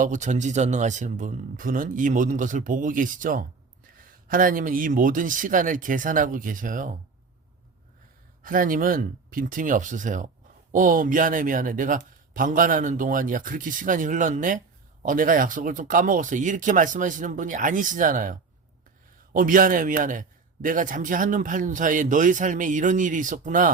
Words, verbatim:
하고 전지전능하시는 분, 분은 이 모든 것을 보고 계시죠? 하나님은 이 모든 시간을 계산하고 계셔요. 하나님은 빈틈이 없으세요. 어 미안해 미안해 내가 방관하는 동안 야 그렇게 시간이 흘렀네? 어 내가 약속을 좀 까먹었어. 이렇게 말씀하시는 분이 아니시잖아요. 어 미안해 미안해 내가 잠시 한눈 팔는 사이에 너의 삶에 이런 일이 있었구나.